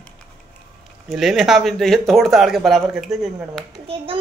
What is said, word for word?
ये ले ले आप, ये तोड़ ताड़ के बराबर करते एक मिनट में।